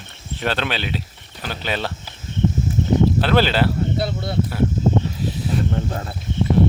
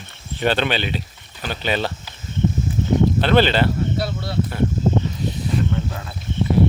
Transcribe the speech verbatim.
ಈಗ ಅದ್ರ ಮೇಲೆ ಇಡಿ ಒನಕ್ಲೆ ಎಲ್ಲ ಅದ್ರ ಮೇಲೆ ಇಡ ಹಾಂ